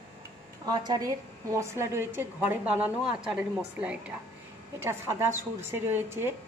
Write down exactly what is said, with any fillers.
আচারের মশলা রয়েছে, ঘরে বানানো আচারের মশলা। এটা এটা সাদা সরষে রয়েছে,